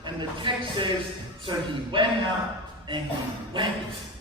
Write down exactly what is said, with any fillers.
And the text says, so he went out and he wept.